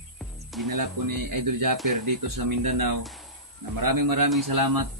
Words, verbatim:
dinala po ni Idol Japper dito sa Mindanao. Na maraming maraming salamat